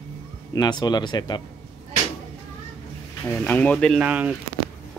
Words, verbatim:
na solar setup. Ayan, ang model ng